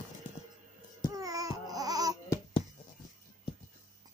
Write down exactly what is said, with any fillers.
(no speech)